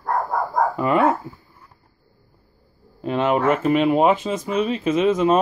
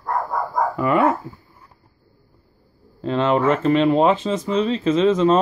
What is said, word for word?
Alright. And I would recommend watching this movie because it is an